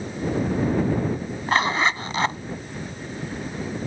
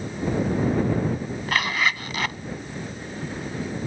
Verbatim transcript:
(no speech)